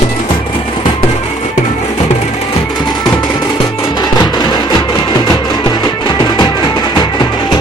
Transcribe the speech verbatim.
(no speech)